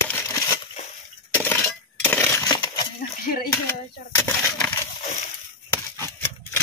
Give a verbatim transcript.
Nasira yung short.